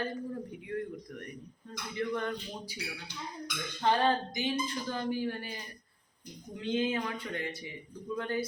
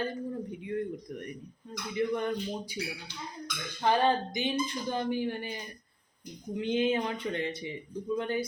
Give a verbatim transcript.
সারাদিন কোনো ভিডিওই করতে পারিনি, ভিডিও করার মুড ছিল না। সারাদিন শুধু আমি মানে ঘুমিয়েই আমার চলে গেছে। দুপুরবেলায়